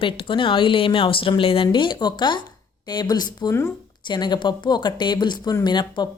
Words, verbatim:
పెట్టుకొని ఆయిల్ ఏమీ అవసరం లేదండి. ఒక టేబుల్ స్పూన్ శనగపప్పు, ఒక టేబుల్ స్పూన్ మినప్పప్పు,